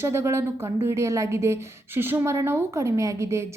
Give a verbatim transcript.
ಔಷಧಗಳನ್ನು ಕಂಡುಹಿಡಿಯಲಾಗಿದೆ. ಶಿಶು ಮರಣವೂ ಕಡಿಮೆಯಾಗಿದೆ.